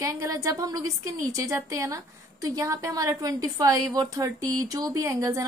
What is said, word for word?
क्या एंगल है, जब हम लोग इसके नीचे जाते हैं ना तो यहाँ पे हमारा ट्वेंटी फाइव और थर्टी जो भी एंगल्स है ना